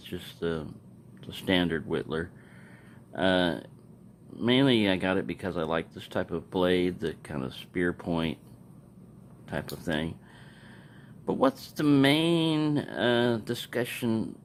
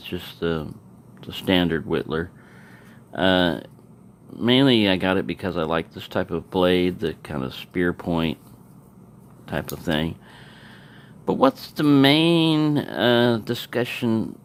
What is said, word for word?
It's just the, the standard whittler. Uh, mainly I got it because I like this type of blade, the kind of spear point type of thing. But what's the main uh, discussion